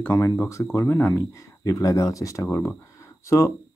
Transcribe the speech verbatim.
Comment বক্সে করবেন, আমি রিপ্লাই দেওয়ার চেষ্টা করব। সো